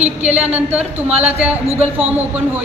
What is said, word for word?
Click केल्यानंतर तुम्हाला त्या गुगल फॉर्म ओपन होईल.